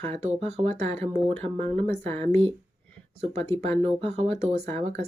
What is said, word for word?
ขาโตภควตาธัมโมธัมมังนัมสสามิสุปฏิปันโนภควโตสาวก